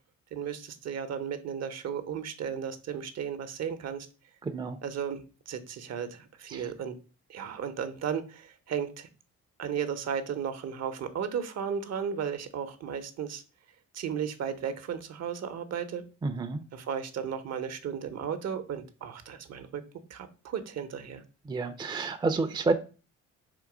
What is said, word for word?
Den müsstest du ja dann mitten in der Show umstellen, dass du im Stehen was sehen kannst. Genau. Also sitze ich halt viel und ja, und dann dann hängt an jeder Seite noch 'n Haufen Autofahren dran, weil ich auch meistens ziemlich weit weg von zu Hause arbeite. Mhm. Da fahre ich dann noch mal 'ne Stunde im Auto und ach, da ist mein Rücken kaputt hinterher. Ja, also ich werde